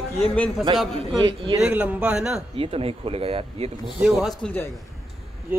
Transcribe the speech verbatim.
ये मेन फंसा ये, ये एक लंबा है ना, ये तो नहीं खोलेगा यार, ये तो ये वहां से खुल जाएगा।